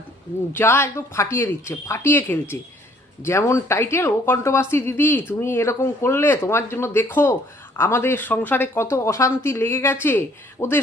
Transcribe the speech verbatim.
যা একদম ফাটিয়ে দিচ্ছে, ফাটিয়ে খেলছে। যেমন টাইটেল, ও কণ্ঠবাসী দিদি তুমি এরকম করলে, তোমার জন্য দেখো আমাদের সংসারে কত অশান্তি লেগে গেছে, ওদের